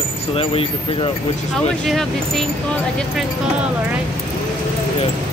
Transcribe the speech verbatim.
So that way you can figure out which is I which. I wish they have the same color, a different color, right? Yeah.